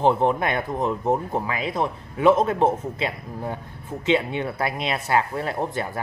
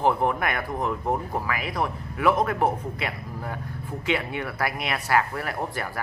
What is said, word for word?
hồi vốn này là thu hồi vốn của máy thôi, lỗ cái bộ phụ kiện phụ kiện như là tai nghe, sạc với lại ốp dẻo ra